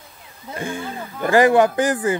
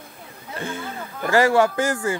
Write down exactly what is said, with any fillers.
Rey guapísimo.